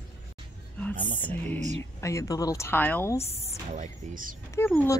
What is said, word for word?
Let's I'm looking see. at these. I get the little tiles. I like these. They look